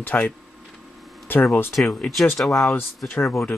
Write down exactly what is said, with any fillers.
type turbos too. It just allows the turbo to